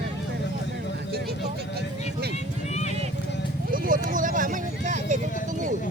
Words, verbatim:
Tunggu, tunggu apa? Main tak? Tunggu.